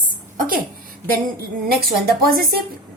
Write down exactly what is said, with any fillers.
Okay. Then next one, the possessive